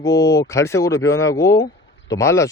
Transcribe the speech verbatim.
그리고 갈색으로 변하고 또 말라